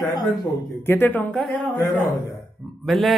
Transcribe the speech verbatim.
କେତେ ଟଙ୍କା? ତେର ହଜାର। ବେଲେ